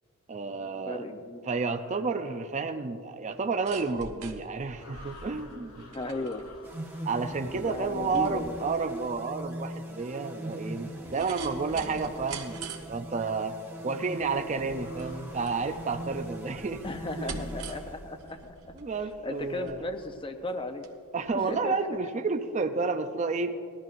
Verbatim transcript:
آه فرق. فيعتبر فاهم، يعتبر انا اللي مربيه عارف. ايوه. علشان كده فاهم، هو اقرب اقرب اقرب واحد ليا، اللي هو ايه، دايما لما بقول له أي حاجه فاهم، انت وافقني على كلامي فاهم، انت عارف تعترض ولا ايه. بس انت كده بتمارس السيطرة عليه. والله بس مش فكره السيطره، بس هو ايه،